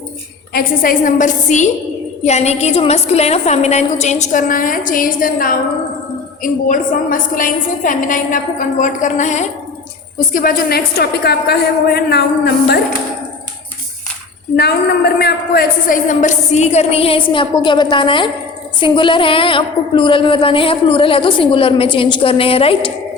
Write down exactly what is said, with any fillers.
Exercise number C, यानी कि जो मस्कुलाइन और फेमिनाइन को चेंज करना है, change the noun in bold from masculine से फेमिनाइन में आपको कन्वर्ट करना है। उसके बाद जो नेक्स्ट टॉपिक आपका है वो है नाउन नंबर। नाउन नंबर में आपको एक्सरसाइज नंबर सी करनी है। इसमें आपको क्या बताना है, सिंगुलर है आपको प्लूरल में बताने हैं, प्लूरल है तो सिंगुलर में चेंज करने हैं, राइट।